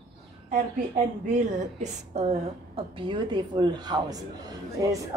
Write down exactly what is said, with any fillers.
Airbnb is a, a beautiful house. It's